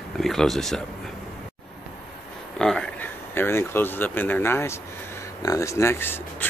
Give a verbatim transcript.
Let me close this up. Alright, everything closes up in there nice. Now this next